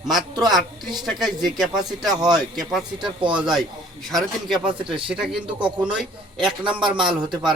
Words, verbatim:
মাত্র আটত্রিশ টাকায় যে ক্যাপাসিটা হয়, ক্যাপাসিটার পাওয়া যায় সাড়ে তিন ক্যাপাসিটার, সেটা কিন্তু কখনোই এক নাম্বার মাল হতে পারে।